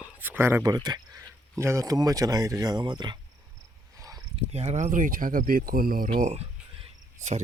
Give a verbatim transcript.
ಸ್ಕ್ವೇರಾಗಿ ಬರುತ್ತೆ. ಜಾಗ ತುಂಬ ಚೆನ್ನಾಗಿದೆ ಜಾಗ ಮಾತ್ರ. ಯಾರಾದರೂ ಈ ಜಾಗ ಬೇಕು ಅನ್ನೋರು ಸರಿ